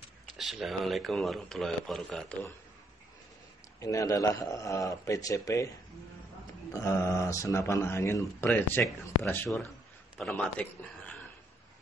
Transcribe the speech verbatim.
Assalamualaikum warahmatullahi wabarakatuh. Ini adalah uh, P C P uh, senapan angin Project Brasur pneumatik.